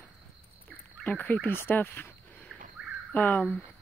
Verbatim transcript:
and creepy stuff. Um,